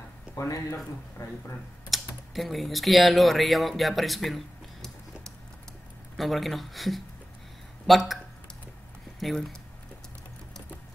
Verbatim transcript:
Pon el horno, por ahí, por ahí. Tengo ahí, es que ya lo agarré, ya, ya para ir subiendo. No, por aquí no. Back. Ahí voy.